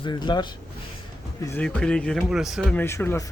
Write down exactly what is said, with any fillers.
dediler. Biz de yukarıya gidelim. Burası meşhur Las